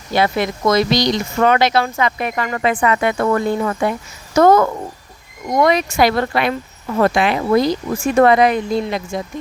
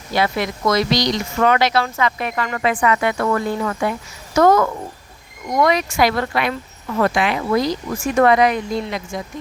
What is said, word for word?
या फिर कोई भी फ्रॉड अकाउंट से आपके अकाउंट में पैसा आता है तो वो लीन होता है, तो वो एक साइबर क्राइम होता है, वही उसी द्वारा लीन लग जाती है।